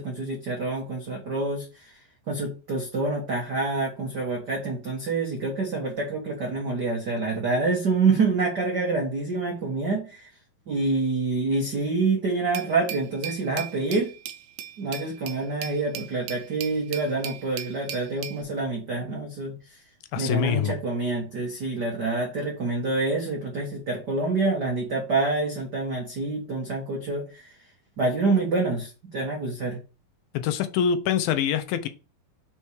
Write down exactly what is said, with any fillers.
con su chicharrón, con su arroz, con su tostón o tajada, con su aguacate. Entonces, y creo que esta falta creo que la carne molida. O sea, la verdad es un- una carga grandísima de comida y, y sí te llena rápido. Entonces, si la vas a pedir, no hayas comido nada de ella, porque la verdad que yo la verdad no puedo, yo la verdad tengo como hasta la mitad, ¿no? Eso me Así gana mucha mismo. comida. Entonces, sí, la verdad te recomiendo eso. De pronto visitar Colombia, la andita paisa, un tamalcito, un sancocho. Hay unos muy buenos, te van a gustar. Entonces tú pensarías que aquí